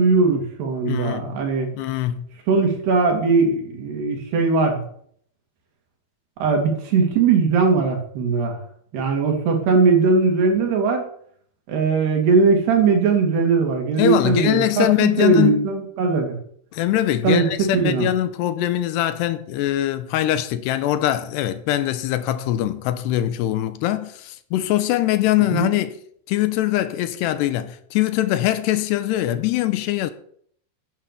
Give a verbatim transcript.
duyuyoruz şu anda. Hmm. Hani hmm. sonuçta bir şey var. Bir çirkin bir düzen var aslında. Yani o sosyal medyanın üzerinde de var. E, geleneksel medyanın üzerinde de var. Geleneksel Eyvallah. Geleneksel medyanın Emre Bey, Tabii, geleneksel medyanın ya. problemini zaten e, paylaştık. Yani orada evet ben de size katıldım. Katılıyorum çoğunlukla. Bu sosyal medyanın Hı. hani Twitter'da eski adıyla Twitter'da herkes yazıyor ya. Bir yığın bir şey yazıyor.